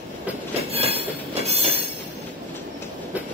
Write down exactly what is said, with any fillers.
(no speech)